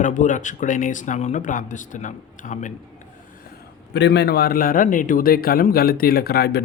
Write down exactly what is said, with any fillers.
ప్రభు రక్షకుడైన యేసు నామమున ప్రార్థిస్తున్నాం. ఆమేన్. ప్రియమైన వారలారా, నేటి ఉదయకాలం గలతీయులకు రాయబడిన